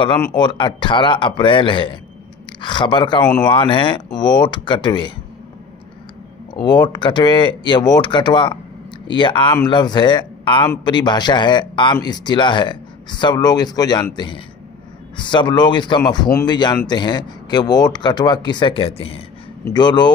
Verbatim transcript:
कदम और अट्ठारह अप्रैल है। ख़बर का उन्वान है वोट कटवे। वोट कटवे या वोट कटवा यह आम लफ्ज़ है, आम परिभाषा है, आम इस्तिलाह है। सब लोग इसको जानते हैं, सब लोग इसका मफ़हूम भी जानते हैं कि वोट कटवा किसे कहते हैं। जो लोग